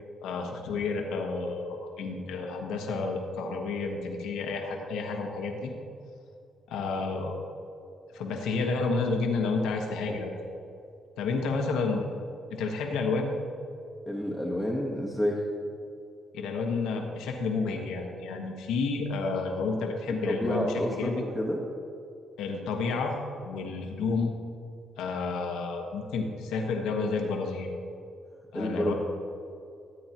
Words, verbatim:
سوفت وير، هندسه كهربيه، ميكانيكيه، اي حاجه اي حاجه من الحاجات دي. آه، فبس هي دوله مناسبه جدا لو انت عايز تهاجر. طب انت مثلا، انت بتحب الالوان؟ الالوان ازاي؟ الالوان بشكل مبهج يعني يعني في آه لو انت بتحب الالوان الطبيعة بشكل قصدك جامد، وكده؟ الطبيعه والهدوم. آه ممكن تسافر دوله زي البرازيل. آه الالوان البرازيل.